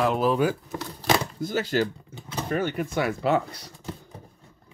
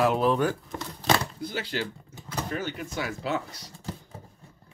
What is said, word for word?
out a little bit. This is actually a fairly good sized box.